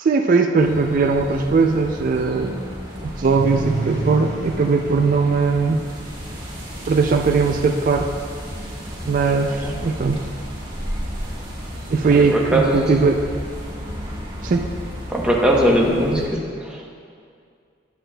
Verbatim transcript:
Sim, foi isso, depois vieram outras coisas, uh, óbvias e por aí fora, e acabei por não uh, por deixar um bocadinho a música de parte, mas, mas pronto. E foi aí por acaso, que eu tive. Sim. Pá, por acaso, olha, de música.